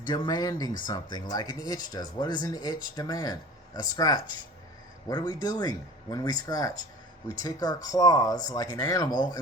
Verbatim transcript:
demanding something like an itch does. What does an itch demand? A scratch. What are we doing when we scratch? We take our claws like an animal and